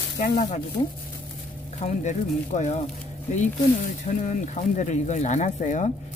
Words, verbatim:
잘라가지고 가운데를 묶어요. 이 끈을 저는 가운데를 이걸 나눴어요.